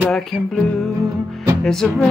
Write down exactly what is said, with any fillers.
Black and blue is a